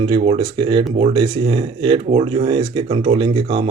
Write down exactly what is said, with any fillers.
Volt इसके eight volt AC हैं। Eight volt जो है इसके कंट्रोलिंग के काम